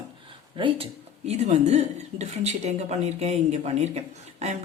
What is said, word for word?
Right. இது வந்து differentiate எங்கே பண்ணியிருக்கேன், இங்கே பண்ணியிருக்கேன். I am